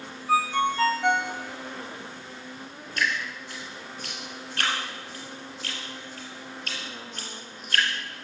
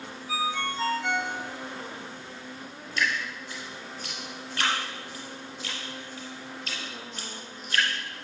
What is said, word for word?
(no speech)